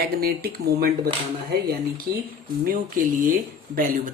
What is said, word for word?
magnetic moment बताना है, यानी कि म्यू के लिए वैल्यू